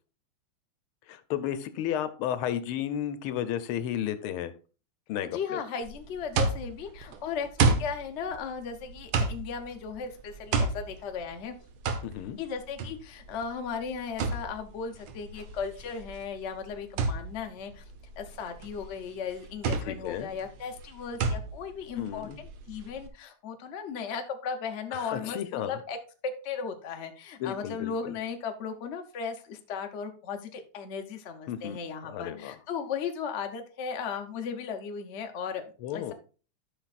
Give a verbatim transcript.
तो बेसिकली आप अ, हाइजीन की वजह से ही लेते हैं नए जी कपड़े? हाँ, हाइजीन की वजह से भी। और एक्चुअली क्या है ना, अ, जैसे कि इंडिया में जो है स्पेशली ऐसा देखा गया है हुँ, हुँ। कि जैसे कि अ, हमारे यहाँ ऐसा आप बोल सकते हैं कि एक कल्चर है या मतलब एक मानना है, अ, शादी हो गई या एंगेजमेंट ठीक हो है। गया या फेस्टिवल्स या कोई भी हुँ। इम्पोर्टेंट इवेंट हो तो ना नया कपड़ा पहनना जी ऑलमोस्ट मतलब हाँ, एक्सपेक्टेड होता है। अ, बिल्कुल, मतलब लोग बिल्कुल। नए कपड़ों को ना फ्रेश स्टार्ट और पॉजिटिव एनर्जी हुँ, समझते हुँ। हैं यहाँ पर। अरे वाह! तो वही जो आदत है, अ, मुझे भी लगी हुई है और ऐसा ओह!